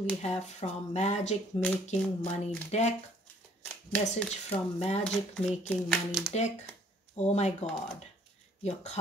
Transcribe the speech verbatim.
we have from Magic Making Money deck. Message from Magic Making Money deck. Oh my God, your